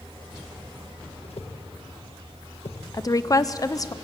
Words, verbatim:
At the request of his